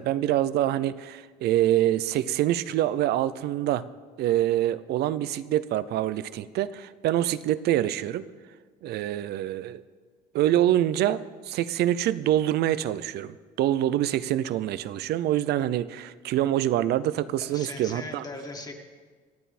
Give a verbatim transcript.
Ben biraz daha hani e, seksen üç kilo ve altında e, olan bisiklet var powerlifting'de. Ben o siklette yarışıyorum. E, öyle olunca seksen üçü doldurmaya çalışıyorum. Dolu dolu bir seksen üç olmaya çalışıyorum. O yüzden hani kilom o civarlarda takılsın istiyorum. Hatta